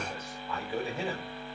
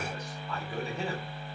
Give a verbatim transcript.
I go to him.